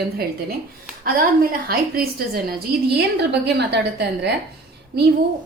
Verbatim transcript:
ಅಂತ ಹೇಳ್ತೀನಿ. ಅದಾದ್ಮೇಲೆ ಹೈ ಪ್ರೀಸ್ಟಸ್ ಎನರ್ಜಿ. ಇದು ಏನರ ಬಗ್ಗೆ ಮಾತಾಡುತ್ತೆ ಅಂದ್ರೆ, ನೀವು